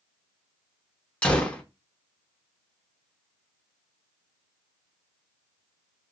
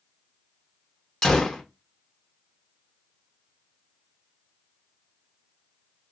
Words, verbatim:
(no speech)